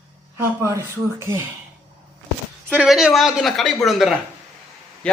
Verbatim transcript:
அப்பாடி ஓகே சரி வெளியே வா, அது நான் கடைக்கு போய்ட்டு வந்துடுறேன்.